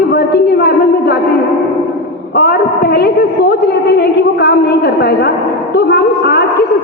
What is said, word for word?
working environment में जाते हैं और पहले से सोच लेते हैं कि वो काम नहीं कर पाएगा, तो हम आज की